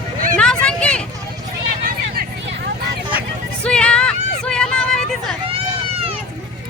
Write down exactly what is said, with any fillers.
नाव सांग की. सुया सुया नाव आहे तिचं.